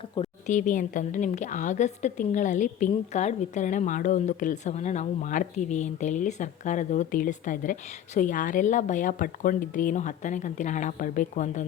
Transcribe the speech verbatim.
ಕೊಡ್ತೀವಿ ಅಂತಂದರೆ ನಿಮಗೆ ಆಗಸ್ಟ್ ತಿಂಗಳಲ್ಲಿ ಪಿಂಕ್ ಕಾರ್ಡ್ ವಿತರಣೆ ಮಾಡೋ ಒಂದು ಕೆಲಸವನ್ನು ನಾವು ಮಾಡ್ತೀವಿ ಅಂತೇಳಿ ಸರ್ಕಾರದವರು ತಿಳಿಸ್ತಾ ಇದ್ದಾರೆ. ಸೊ ಯಾರೆಲ್ಲ ಭಯ ಪಟ್ಕೊಂಡಿದ್ರಿ ಏನೋ ಹತ್ತನೇ ಕಂತಿನ ಹಣ ಬರಬೇಕು ಅಂತಂದು